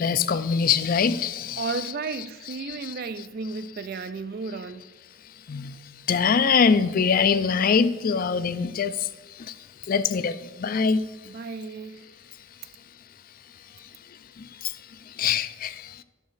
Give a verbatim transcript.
Best combination, right? Alright, see you in the evening with biryani mood on. Done. Biryani night loading. Just let's meet up. Bye. Bye.